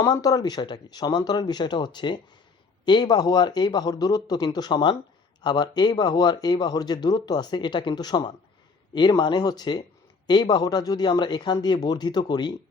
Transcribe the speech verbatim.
সমান্তরাল বিষয়টা কি? সমান্তরাল বিষয়টা হচ্ছে এই বাহু আর এই বাহুর দূরত্ব কিন্তু সমান, আবার এই বাহু আর এই বাহুর যে দূরত্ব আছে এটা কিন্তু সমান। এর মানে হচ্ছে এই বাহুটা যদি আমরা এখান দিয়ে বর্ধিত করি